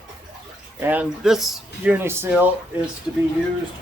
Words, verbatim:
And this Uni-Seal is to be used